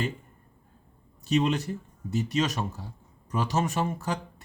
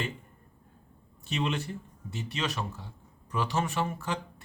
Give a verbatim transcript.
কি বলেছে? দ্বিতীয় সংখ্যা প্রথম সংখ্যা